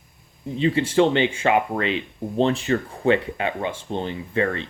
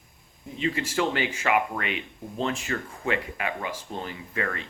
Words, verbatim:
you can still make shop rate once you're quick at rust gluing very